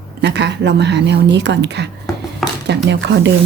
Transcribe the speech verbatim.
นะคะเรามาหาแนวนี้ก่อนค่ะจากแนวคอเดิม